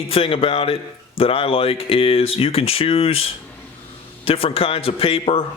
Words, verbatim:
thing about it that I like is you can choose different kinds of paper